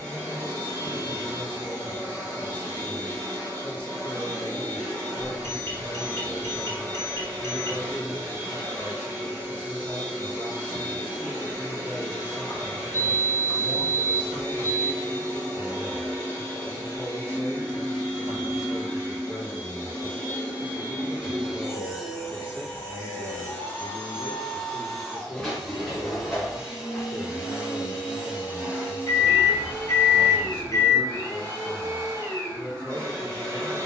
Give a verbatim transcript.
That's uh, you know what I felt sometimes. We always look uh, societal norms to explain the existence of human, not explain creativity or love. For the centuries, we studied the brain only. We didn't look uh, for set ideas. We didn't look for physical parameters. So now we look at machines only, and we swear we understand them. We try to understand